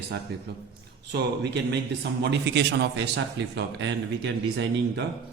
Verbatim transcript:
S R flip flop. So we can make this some modification of S R flip flop, and we can designing the